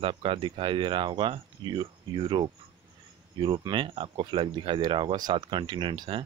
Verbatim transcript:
आपका दिखाई दे रहा होगा यू, यूरोप यूरोप में आपको फ्लैग दिखाई दे रहा होगा। सात कॉन्टिनेंट्स हैं।